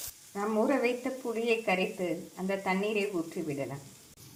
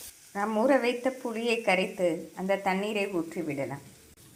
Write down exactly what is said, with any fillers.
நாம் ஊற வைத்த புளியை கரைத்து அந்த தண்ணீரை ஊற்றி விடலாம்.